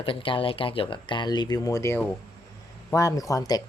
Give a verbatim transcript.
เป็นการรายการเกี่ยวกับการรีวิวโมเดลว่ามีความแตก